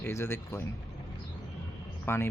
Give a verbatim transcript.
এই যে দেখুন পানি